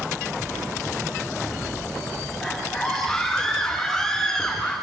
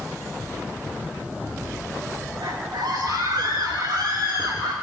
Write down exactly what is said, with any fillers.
(no speech)